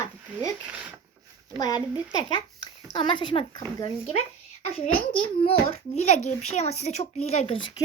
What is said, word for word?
büyük. Bayağı bir büyük derken normal saçma kabı gördüğünüz gibi. Aslında rengi mor, lila gibi bir şey ama size çok lila gözüküyor.